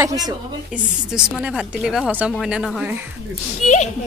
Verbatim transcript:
ৰাখিছো ইস দুশ্মনে ভাত দিলে বা হজম হয় না নহয়